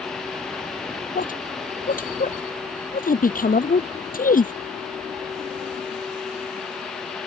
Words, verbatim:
What what what what had become of her teeth?